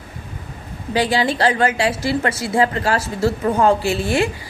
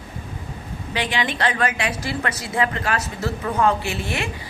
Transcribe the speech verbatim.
वैज्ञानिक Albert Einstein प्रसिद्ध है प्रकाश विद्युत प्रभाव के लिए।